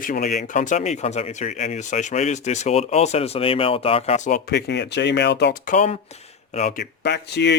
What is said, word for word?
If you want to get in contact with me, contact me through any of the social medias, Discord, or send us an email at dark arts lockpicking at gmail dot com, and I'll get back to you.